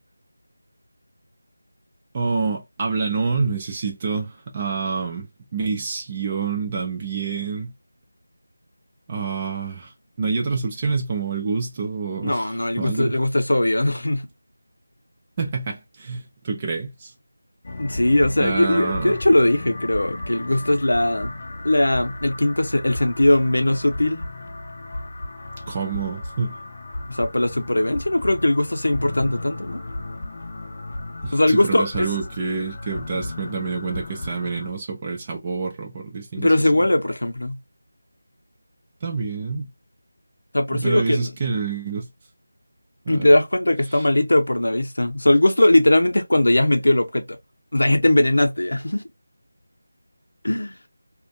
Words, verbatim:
Oh, habla, no, necesito am, visión también. Ah, no hay otras opciones como el gusto o, No, no, el o gusto, algo. el gusto es obvio, ¿no? ¿Tú crees? Sí, o sea, yo, yo- yo de Ah, hecho lo dije, creo, que el gusto es la, la, el quinto, se- el sentido menos útil. ¿cómo? O sea, para la supervivencia no creo que el gusto sea importante tanto, ¿no? O sea, el Si gusto pruebas algo es... que, que te das cuenta, me dio cuenta que está venenoso por el sabor o por Pero distingues se así. huele, por ejemplo. O Está bien, sea, por eso pero hay digo veces que... que el gusto... A Y te ver. das cuenta que está malito por la vista. O sea, el gusto literalmente es cuando ya has metido el objeto. O sea, ya te envenenaste ya.